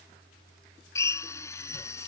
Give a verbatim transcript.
(no speech)